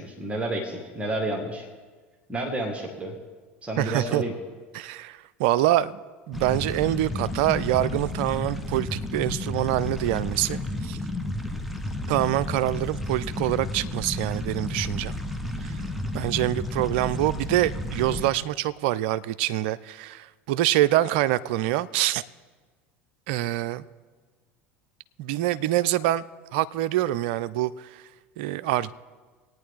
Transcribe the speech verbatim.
Neler eksik, neler yanlış? Nerede yanlış yapılıyor? Sana biraz sorayım. Valla bence en büyük hata yargının tamamen politik bir enstrüman haline de gelmesi. Tamamen kararların politik olarak çıkması yani benim düşüncem. Bence en büyük problem bu. Bir de yozlaşma çok var yargı içinde. Bu da şeyden kaynaklanıyor. Ee, bir, ne, bir nebze ben hak veriyorum yani bu e, ar